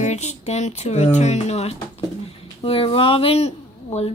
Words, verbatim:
urged them to return north, where Robin was